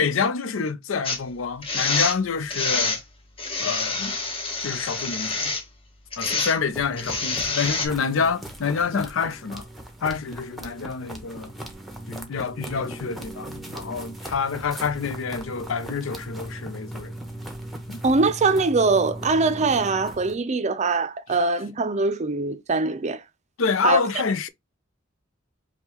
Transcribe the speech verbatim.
北疆就是自然风光，南疆就是呃就是少数民族啊。虽然北疆也是少数民族，但是就是南疆，南疆像喀什嘛，喀什就是南疆的一个就是比较必须要去的地方。然后它在喀喀什那边就百分之九十都是维族人。哦，那像那个阿勒泰啊和伊犁的话，呃，他们都属于在哪边？对，阿勒泰是